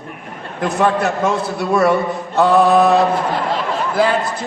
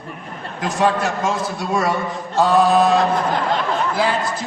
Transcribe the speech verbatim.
who fucked up most of the world. Um, that's too